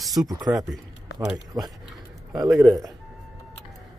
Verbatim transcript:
super crappy. Like, like, look at that.